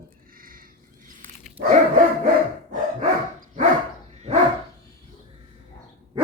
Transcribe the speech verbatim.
(no speech)